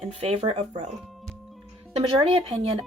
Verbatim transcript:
in favor of Roe. The majority opinion